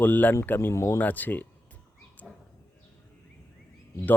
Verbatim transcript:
কল্যাণকামী মন আছে,